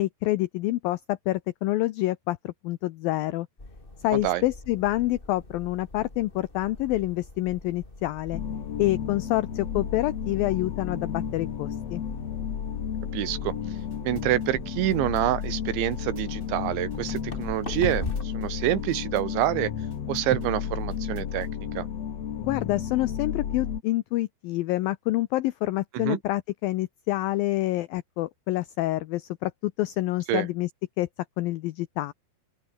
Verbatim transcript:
i crediti d'imposta per tecnologie quattro punto zero. Ma Sai, dai. spesso i bandi coprono una parte importante dell'investimento iniziale e consorzi o cooperative aiutano ad abbattere i costi. Capisco. Mentre per chi non ha esperienza digitale, queste tecnologie sono semplici da usare o serve una formazione tecnica? Guarda, sono sempre più intuitive, ma con un po' di formazione Mhm. pratica iniziale, ecco, quella serve, soprattutto se non si ha Sì, dimestichezza con il digitale.